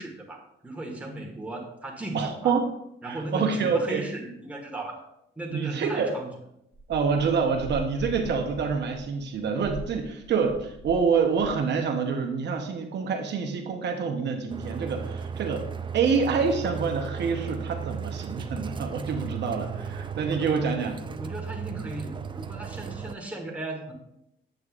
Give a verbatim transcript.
对吧？比如说以前美国它禁酒嘛，哦然后那个，OK 美国的黑 OK，市你应该知道吧？那东你西这个太猖獗了。啊，我知道，我知道，你这个角度倒是蛮新奇的。不是，这就我我我很难想到，就是你像信公开信息公开透明的今天，这个这个 A I 相关的黑市它怎么形成的，我就不知道了。那你给我讲讲。我我觉得它一定可以，如果它现现在限制 A I